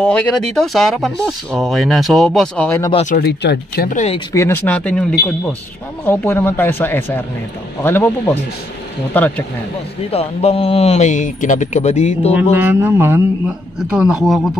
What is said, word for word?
Okay ka na dito sa harapan, yes. Boss? Okay na. So, boss, okay na ba, Sir Richard? Siyempre, experience natin yung likod, boss. Makaupo naman tayo sa S R nito. Okay na po po, boss? Yes. So, tara, check na yan. Boss, dito, ano bang may kinabit ka ba dito, wala boss? Wala naman. Ito, nakuha ko to